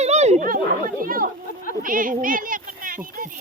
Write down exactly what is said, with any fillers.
แม่แม่เรียกมันมานี่ด้วยดิ